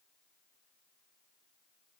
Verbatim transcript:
(no speech)